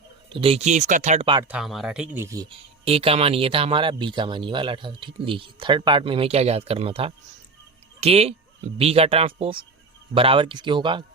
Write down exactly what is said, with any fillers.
तो देखिए इसका थर्ड पार्ट था हमारा, ठीक। देखिए ए का मान ये था हमारा, बी का मान ये वाला था, ठीक। देखिए थर्ड पार्ट में हमें क्या ज्ञात करना था कि बी का ट्रांसपोज बराबर किसके होगा,